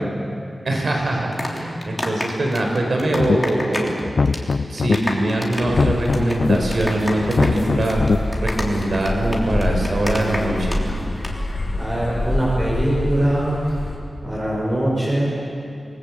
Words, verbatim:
Entonces, pues nada, cuéntame, o, o si tiene alguna otra recomendación, alguna otra película recomendada como para esta hora de la noche. Una película para la noche.